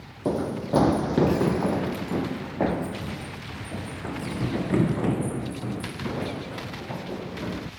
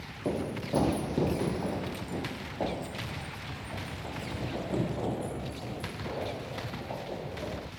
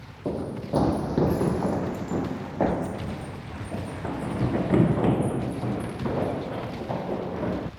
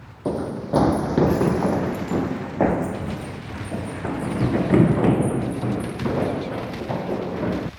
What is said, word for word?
(no speech)